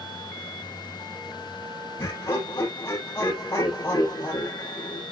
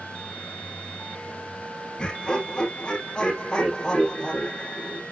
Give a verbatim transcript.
(no speech)